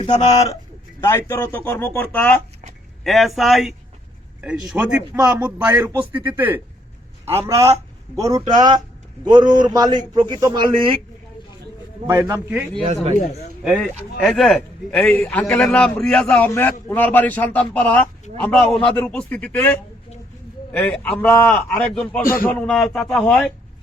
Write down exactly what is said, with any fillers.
থানার দায়িত্বরত কর্মকর্তা এসআই সজীব মাহমুদ ভাইয়ের উপস্থিতিতে আমরা গরুটা গরুর মালিক প্রকৃত মালিক ভাইয়ের নাম কি এই এই যে এই আঙ্কেলের নাম রিয়াজ আহমেদ, ওনার বাড়ি সন্তানপাড়া। আমরা ওনাদের উপস্থিতিতে এই আমরা আরেকজন প্রশাসন ওনার চাচা হয়